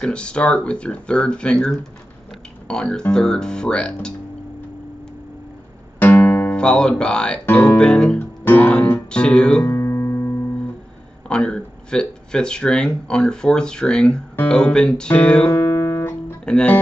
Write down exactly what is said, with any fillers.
Going to start with your third finger on your third fret, followed by open, one, two, on your fifth, fifth string, on your fourth string, open, two, and then